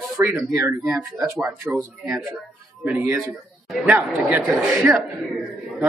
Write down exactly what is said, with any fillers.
freedom here in New Hampshire. That's why I chose New Hampshire many years ago. Now, to get to the ship,